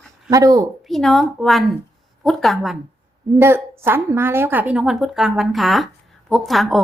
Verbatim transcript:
มาดูพี่น้องวันพุธกลางวันเดอะซันมาแล้วค่ะพี่น้องวันพุธกลางวันค่ะพบทางออก